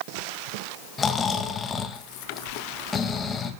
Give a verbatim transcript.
(no speech)